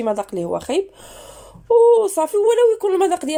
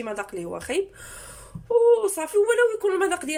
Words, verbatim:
المذاق اللي هو خايب وصافي. ولو يكون المذاق ديال